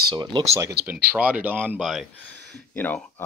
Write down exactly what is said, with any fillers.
So it looks like it's been trotted on by, you know,